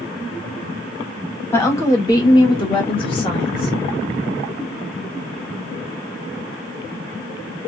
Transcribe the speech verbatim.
My uncle had beaten me with the weapons of science.